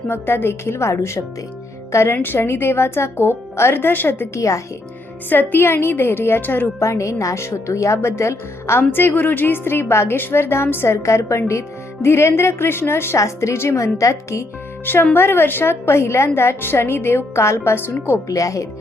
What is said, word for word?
नकारात्मकता देखील वाढू शकते, कारण शनिदेवाचा कोप अर्धशतकी आहे. सती आणि धैर्याच्या रूपाने नाश होतो. याबद्दल आमचे गुरुजी श्री बागेश्वर धाम सरकार पंडित धीरेंद्र कृष्ण शास्त्रीजी म्हणतात की शंभर वर्षात पहिल्यांदाच शनिदेव कालपासून कोपले आहेत.